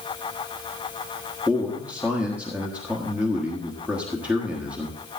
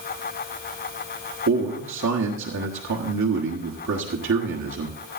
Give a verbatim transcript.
Or science and its continuity with Presbyterianism